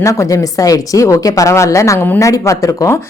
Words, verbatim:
தான் கொஞ்சம் மிஸ் ஆயிடுச்சு. ஓகே பரவாயில்ல, நாங்கள் முன்னாடி பார்த்துருக்கோம்.